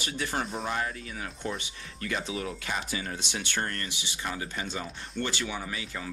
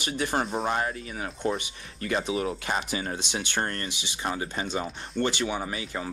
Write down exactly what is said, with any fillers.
It's a different variety, and then of course you got the little captain or the centurions. Just kind of depends on what you want to make them.